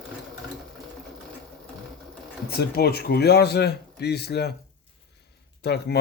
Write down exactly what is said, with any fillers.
Цепочку в'яже після. Так,